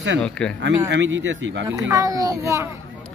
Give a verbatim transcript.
ওকে আমি আমি দিতেছি ভাবি